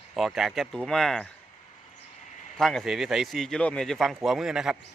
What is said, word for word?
ออกจากแก๊ปตูมาทางเกษตรวิสัยสี่กิโลเมตรอยู่ฝั่งขวามือนะครับ